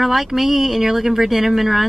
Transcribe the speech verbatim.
like me and you're looking for Denim and Run